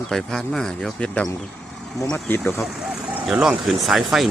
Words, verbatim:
ไปผ่านมาเดี๋ยวเพชรดำโมมาติดเดี๋ยวครับเดี๋ยวล่องขืนสายไฟ